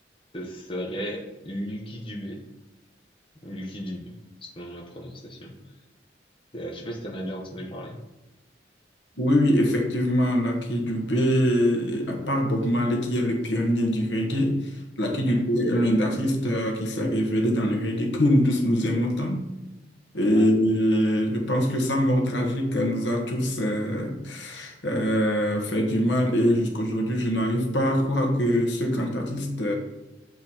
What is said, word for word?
Ce serait Lucky Dubé. Ou Lucky Dubé, selon la prononciation. Euh, je sais pas si t'en as déjà entendu parler. Oui, oui, effectivement, Lucky Dubé, à part Bob Marley qui est le pionnier du reggae, Lucky Dubé est l'un d'artistes euh, qui s'est révélé dans le reggae que nous tous nous aimons tant. Et je pense que sa mort tragique nous a tous euh, euh, fait du mal et jusqu'aujourd'hui, je n'arrive pas à croire que ce grand artiste